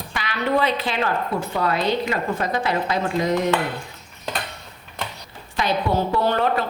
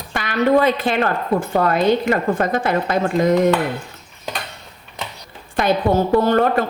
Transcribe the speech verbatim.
ตามด้วยแครอทขูดฝอยแครอทขูดฝอยก็ใส่ลงไปหมดเลยใส่ผงปรุงรสลง